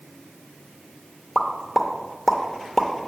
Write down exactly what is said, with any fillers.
(no speech)